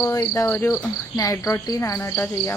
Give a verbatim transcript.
അപ്പോൾ ഇതാ ഒരു നൈറ്റ് റൊട്ടീനാണ് കേട്ടോ ചെയ്യാൻ